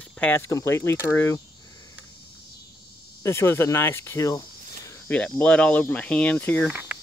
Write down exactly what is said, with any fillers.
passed completely through. This was a nice kill. Look at that blood all over my hands here.